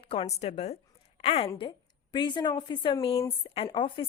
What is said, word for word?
constable, and prison officer means an officer